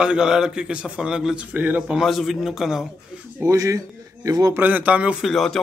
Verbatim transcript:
Fala galera, aqui quem está falando é Glitz Ferreira para mais um vídeo no canal. Hoje eu vou apresentar meu filhote.